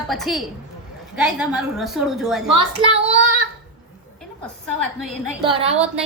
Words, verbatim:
પછી ગાઈસ અમારું રસોડું જોવા જાય. બસ લાવો. એને કશા વાત નો એ નહીં. ડરાવો જ નહીં.